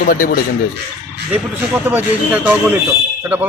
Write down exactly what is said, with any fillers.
বা ডেপুটেশন দিয়েছে? ডেপুটেশন কত বার দিয়েছে সেটা অগণিত, সেটা